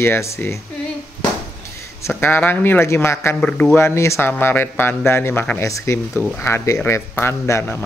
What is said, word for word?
Iya sih. Hmm. Sekarang nih lagi makan berdua nih sama Red Panda nih, makan es krim tuh. Adek Red Panda namanya.